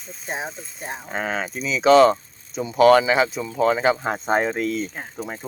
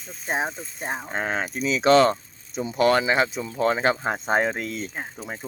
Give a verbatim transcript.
ทุกเช้าทุกเช้าอ่าที่นี่ก็ชุมพรนะครับชุมพรนะครับหาดทรายรีถูกไหม